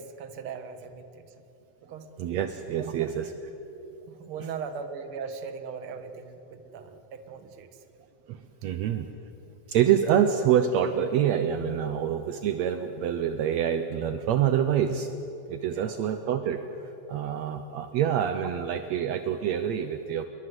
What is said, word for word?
considered as a myth itself because Yes, yes, yes, yes. one or other way we are sharing our everything with the technology itself. It is us who has taught the A I. I I mean, uh, obviously, where well will the A I learn from otherwise? It is us Yeah. who have taught it. Uh, uh, yeah, I mean, like I I totally agree with your